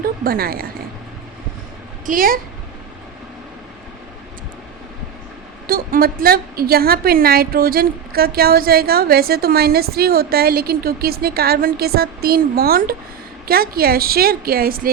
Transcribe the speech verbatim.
बनाया है। क्लियर? तो मतलब यहाँ पे नाइट्रोजन का क्या हो जाएगा, वैसे तो माइनस थ्री होता है लेकिन क्योंकि इसने कार्बन के साथ तीन बॉन्ड क्या किया है, शेयर किया है, इसलिए